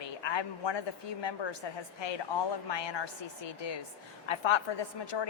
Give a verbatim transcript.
I'm one of the few members that has paid all of my N R C C dues. I fought for this majority